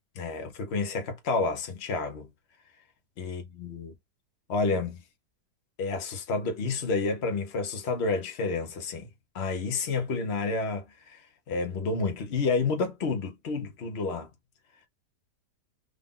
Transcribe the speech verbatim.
É, eu fui conhecer a capital lá, Santiago. E olha, é assustador. Isso daí é para mim foi assustador a diferença, assim. Aí sim a culinária é, mudou muito. E aí muda tudo, tudo, tudo lá.